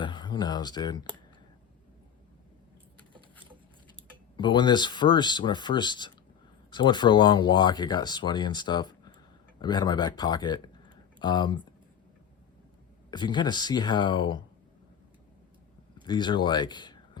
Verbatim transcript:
Who knows, dude? But when this first, when it first, so I went for a long walk, it got sweaty and stuff. I had it in my back pocket. Um, if you can kind of see how these are like,